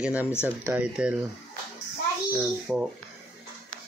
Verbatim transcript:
Lagyan namin subtitle. Yan po.